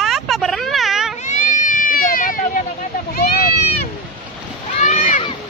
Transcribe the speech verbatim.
Apa berenang? Itu apa tahu ya, kata bubuan.